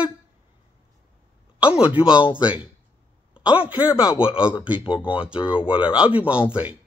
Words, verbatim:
I'm going to do my own thing. I don't care about what other people are going through or whatever. I'll do my own thing.